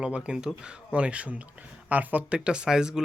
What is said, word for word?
লবা কিন্তু অনেক সুন্দর। আর প্রত্যেকটা সাইজগুলো